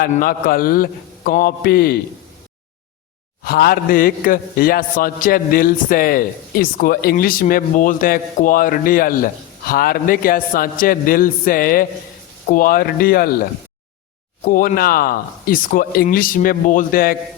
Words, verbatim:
नकल कॉपी। हार्दिक या सच्चे दिल से, इसको इंग्लिश में बोलते हैं कॉर्डियल। हार्दिक या सच्चे दिल से कॉर्डियल। कोना, इसको इंग्लिश में बोलते हैं